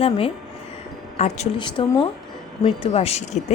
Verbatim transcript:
ইসলামের আটচল্লিশতম মৃত্যুবার্ষিকীতে